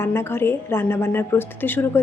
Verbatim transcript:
রান্নাঘরে রান্নাবান্নার প্রস্তুতি শুরু করে